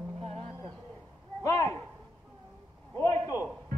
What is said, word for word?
Caraca. Vai! Oito!